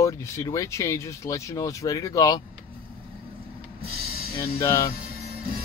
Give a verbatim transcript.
You see the way it changes to let you know it's ready to go. And uh,